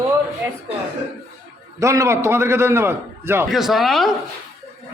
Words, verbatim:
ধন্যবাদ তোমাদেরকে, ধন্যবাদ। যাও ঠিক আছে।